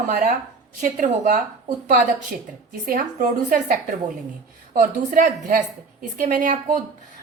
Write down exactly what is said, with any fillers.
हमारा क्षेत्र होगा उत्पादक क्षेत्र, जिसे हम प्रोड्यूसर सेक्टर बोलेंगे। और दूसरा गृहस्थ, इसके मैंने आपको